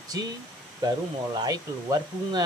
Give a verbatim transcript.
biji baru mulai keluar bunga.